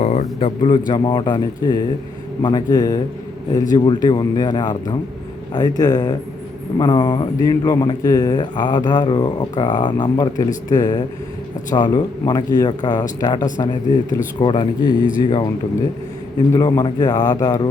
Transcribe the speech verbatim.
డబ్బులు జమ అవడానికి మనకి ఎలిజిబిలిటీ ఉంది అనే అర్థం. అయితే మనం దీంట్లో మనకి ఆధార్ ఒక నంబర్ తెలిస్తే చాలు, మనకి ఈ యొక్క స్టేటస్ అనేది తెలుసుకోవడానికి ఈజీగా ఉంటుంది. ఇందులో మనకి ఆధారు